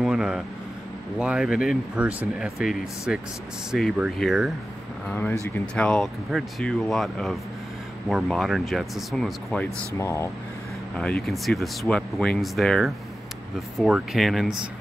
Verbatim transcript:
Doing a live and in-person F eighty-six Sabre here. Um, as you can tell, compared to a lot of more modern jets, this one was quite small. Uh, you can see the swept wings there, the four cannons